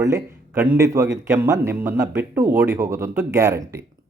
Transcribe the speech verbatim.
ಖಂಡಿತವಾಗಿ ಕೆಮ್ಮ ನಿಮ್ಮನ್ನು ಬಿಟ್ಟು ಓಡಿ ಹೋಗೋದಂತೂ ಗ್ಯಾರಂಟಿ.